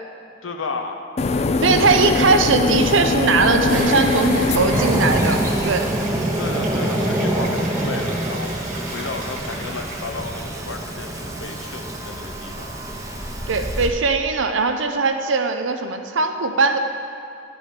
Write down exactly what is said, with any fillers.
对吧？所以他一开始的确是拿了陈山从骨头进来的，对。对的，对的，所以说为了回到刚才那个乱七八糟的后边直接被秀死在那个地方。对，被眩晕了，然后这时还借了一个什么仓库搬的。